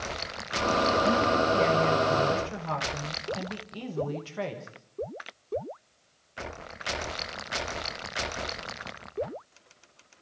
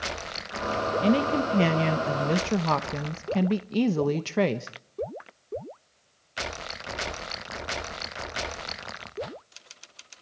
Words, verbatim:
Any companion of Richard Hawkins can be easily traced.